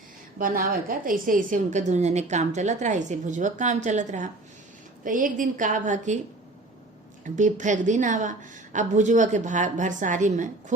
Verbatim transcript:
बनावे का। तो ऐसे ऐसे उनका दोनों जने काम चलत रहा, ऐसे भुजवा काम चलत रहा। तो एक दिन का भा की बीप फेंक दिन आवा। अब भुजवा के भरसारी में